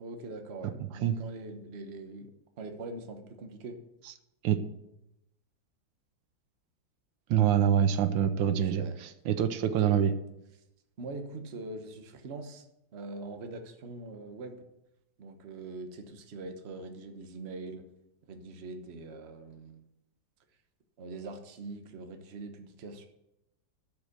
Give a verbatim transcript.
Ok, d'accord, ouais. Et Après, quand les, les, les- quand les problèmes sont un peu plus compliqués. et voilà, ouais, ils sont un peu, un peu Ok, redirigés. Et toi, tu fais quoi ok. dans la vie? Moi, écoute, euh, je suis freelance euh, en rédaction euh, web. Donc, euh, tu sais, tout ce qui va être euh, rédiger des emails, rédiger des, euh, euh, des articles, rédiger des publications.